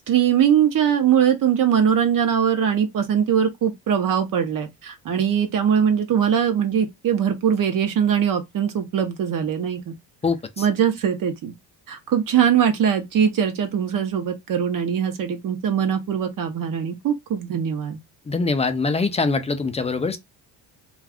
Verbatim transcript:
स्ट्रीमिंगच्या मुळे तुमच्या मनोरंजनावर आणि पसंतीवर खूप प्रभाव पडलाय आणि त्यामुळे म्हणजे तुम्हाला म्हणजे इतके भरपूर व्हेरिएशन्स आणि ऑप्शन्स उपलब्ध झाले, नाही का? खूपच. मजाच आहे त्याची. खूप छान वाटलं आजची चर्चा तुमच्यासोबत करून आणि ह्यासाठी तुमचा मनःपूर्वक आभार आणि खूप खूप धन्यवाद. धन्यवाद. मलाही छान वाटलं तुमच्याबरोबर